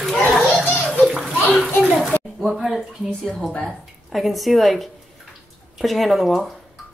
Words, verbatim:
What part of, can you see the whole bed? I can see, like, put your hand on the wall.